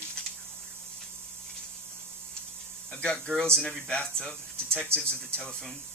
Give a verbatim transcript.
I've got girls in every bathtub, detectives at the telephone.